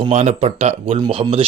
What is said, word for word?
ബഹുമാനപ്പെട്ട ഗുൽ മുഹമ്മദ്